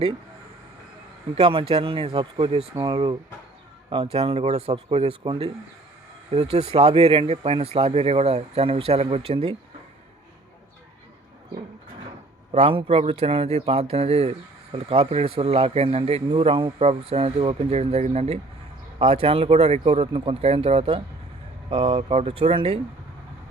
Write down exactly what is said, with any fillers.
ఇంకా మన ఛానల్ని సబ్స్క్రైబ్ చేసుకున్న వాళ్ళు ఛానల్ని కూడా సబ్స్క్రైబ్ చేసుకోండి. ఇది వచ్చేసి స్లాబ్ ఏరియా అండి. పైన స్లాబ్ ఏరియా కూడా చాలా విశాలంగా వచ్చింది. రాము ప్రాపర్టీస్ అనేది పాత అనేది అసలు కాపీరైట్స్ వల్ల లాక్ అయిందండి. న్యూ రాము ప్రాపర్టీస్ అనేది ఓపెన్ చేయడం జరిగిందండి. ఆ ఛానల్ కూడా రికవర్ అవుతుంది కొంత టైం తర్వాత. కాబట్టి చూడండి.